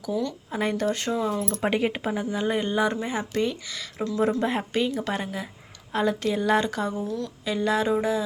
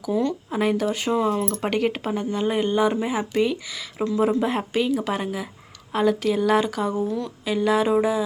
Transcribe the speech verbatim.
இருக்கும். ஆனால் இந்த வருஷம் அவங்க படிக்கட்டு பண்ணதுனால எல்லாருமே ஹாப்பி, ரொம்ப ரொம்ப ஹாப்பி. இங்கே பாருங்கள், அழுத்தி எல்லாருக்காகவும் எல்லாரோட